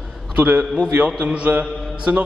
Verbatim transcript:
który mówi o tym, że synowie